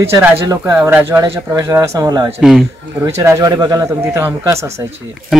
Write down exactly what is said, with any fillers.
पूर्वीच्या राजे लोक राजवाड्याच्या प्रवेशद्वारासमोर लावायचे. पूर्वीचे राजवाडे बघायला तुम्ही तिथे हमखास असायची.